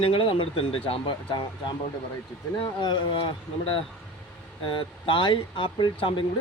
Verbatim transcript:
ഞങ്ങൾ നമ്മുടെ അടുത്തുണ്ട് ചാമ്പ ചാമ്പയുടെ വെറൈറ്റി. പിന്നെ നമ്മുടെ തായ് ആപ്പിൾ ചാമ്പയും കൂടി